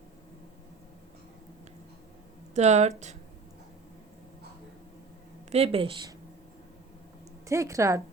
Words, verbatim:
dört ve beş. Tekrar